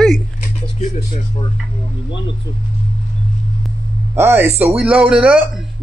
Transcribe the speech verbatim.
Let's get this in first. One or two. All right, so we loaded up.